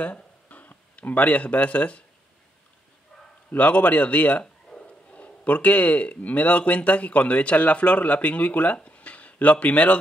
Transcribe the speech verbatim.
varias veces. Lo hago varios días. Porque me he dado cuenta que cuando echan la flor, la pingüícula, los primeros